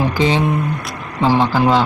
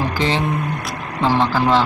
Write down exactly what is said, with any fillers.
mungkin memakan waktu